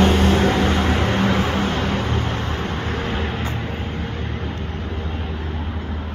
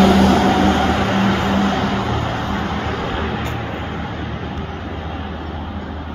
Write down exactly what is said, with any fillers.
(no speech)